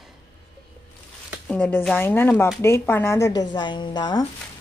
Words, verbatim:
இந்த டிசைன் தான் நம்ம அப்டேட் பண்ணாத டிசைன் தான்.